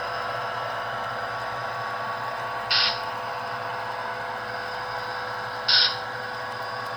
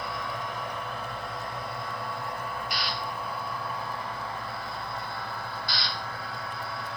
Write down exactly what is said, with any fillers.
(no speech)